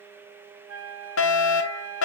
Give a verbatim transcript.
(no speech)